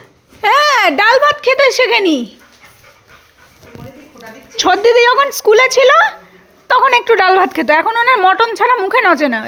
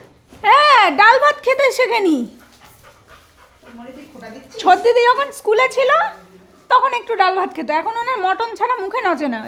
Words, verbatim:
হ্যাঁ ডাল ভাত খেতে শেখেনি। ছোট দিদি যখন স্কুলে ছিল তখন একটু ডাল ভাত খেত, এখন ওনার মটন ছাড়া মুখে নচে না।